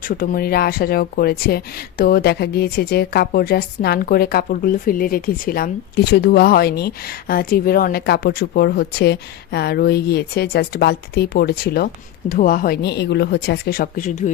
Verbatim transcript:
ছোটোমণিরা আসা যাওয়া করেছে। তো দেখা গিয়েছে যে কাপড় যা স্নান করে কাপড়গুলো ফেলে রেখেছিলাম, কিছু ধোয়া হয়নি। টিভিরও অনেক কাপড় চোপড় হচ্ছে রয়ে গিয়েছে, জাস্ট বালতিতেই পড়েছিল, ধোয়া হয়নি। এগুলো হচ্ছে আজকে সব কিছু ধুয়ে